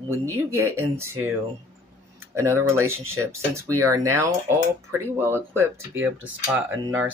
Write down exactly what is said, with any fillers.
when you get into another relationship, since we are now all pretty well equipped to be able to spot a narcissist